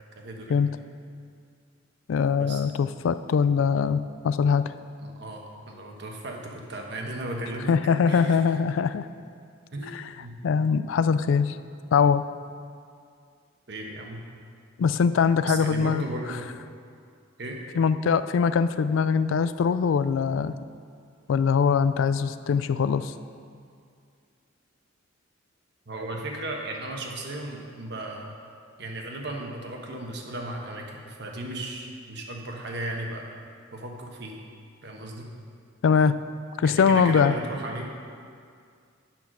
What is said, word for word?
فهمتك. آه، بس توفقت ولا حصل حاجة؟ اه لو توفقت كنت ما هي دي اللي انا بكلمك. آم، حصل خير، تعوض. خير يا عم. بس انت عندك بس حاجة في يعني برضو دماغك؟ برضو ايه. في منطقة، في مكان في دماغك انت عايز تروحه، ولا ولا هو انت عايز تمشي وخلاص؟ هو الفكرة يعني أنا شخصيا ب... يعني غالبا بتأقلم بسهولة مع الأماكن، فدي مش مش أكبر حاجة يعني ب... بفكر فيه. فاهم قصدي؟ تمام، يعني في كريستيانو رونالدو مكان ناوي يعني. تروح عليه؟